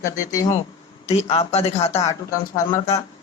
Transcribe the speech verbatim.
कर देते हो तो ये आपका दिखाता है ऑटो ट्रांसफार्मर का